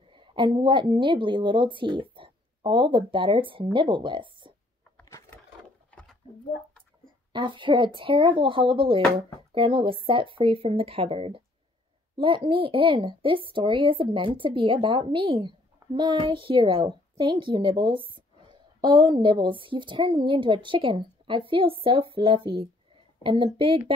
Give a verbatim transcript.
And what nibbly little teeth, all the better to nibble with. What? After a terrible hullabaloo, Grandma was set free from the cupboard. Let me in. This story is meant to be about me. My hero. Thank you, Nibbles. Oh, Nibbles, you've turned me into a chicken. I feel so fluffy. And the big